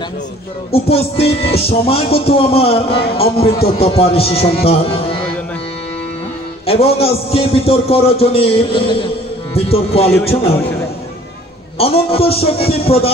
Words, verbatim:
উপস্থিত সমাগত আমার অমৃত তপার ঋষি সন্তান এবং আজকে বিতর্ক রজনীর বিতর্ক আলোচনা অনন্ত শক্তি প্রদান